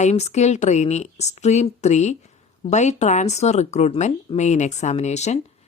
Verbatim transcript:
Time scale trainee stream three by transfer recruitment main examination.